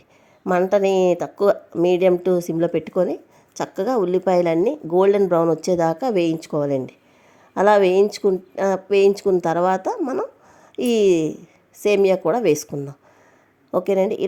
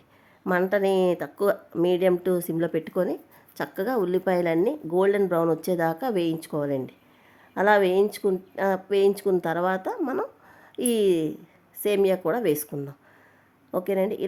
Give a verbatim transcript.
మంటని తక్కువ medium to సిమ్లో పెట్టుకొని చక్కగా ఉల్లిపాయలన్నీ గోల్డెన్ బ్రౌన్ వచ్చేదాకా వేయించుకోవాలండి. అలా వేయించుకు వేయించుకున్న తర్వాత మనం ఈ సేమియా కూడా వేసుకుందాం. ఓకేనండి.